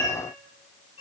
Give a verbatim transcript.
(no speech)